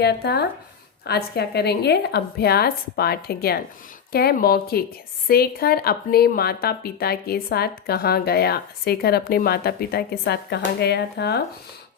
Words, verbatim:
क्या था? आज क्या करेंगे? अभ्यास पाठ ज्ञान। क्या है? मौखिक। शेखर अपने माता पिता के साथ कहाँ गया? शेखर अपने माता पिता के साथ कहाँ गया था?